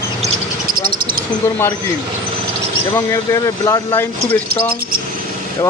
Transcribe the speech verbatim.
এবং খুব সুন্দর মার্কিং এবং এদের ব্লাড লাইন খুব স্ট্রং এবং